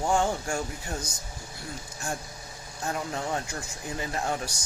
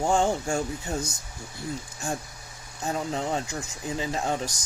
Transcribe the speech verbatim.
a while ago because I, I don't know, I drift in and out of